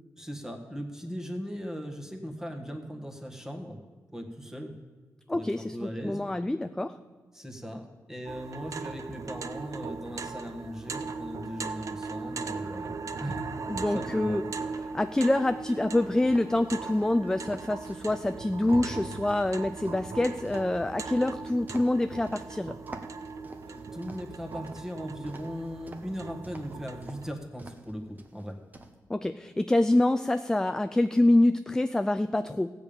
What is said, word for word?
C'est ça. Le petit déjeuner, heu, je sais que mon frère aime bien le prendre dans sa chambre, pour être tout seul, pour OK, être un c'est peu son à petit l'aise. moment à lui, d'accord. C'est ça et heu, moi je vais avec mes parents, heu, dans la salle à manger, on prend notre déjeuner ensemble et voilà. Tout Donc heu, simplement. à quelle heure à petit à peu près, le temps que tout le monde, bah, ça fasse soit sa petite douche, soit, heu, mettre ses baskets, heu, à quelle heure tout tout le monde est prêt à partir? Tout le monde est prêt à partir environ une heure après, donc vers huit heures trente pour le coup, en vrai. OK et quasiment ça ça à quelques minutes près, ça varie pas trop?